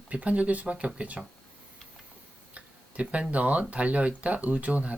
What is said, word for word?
비판적일 수밖에 없겠죠. depend on, 달려있다, 의존하다.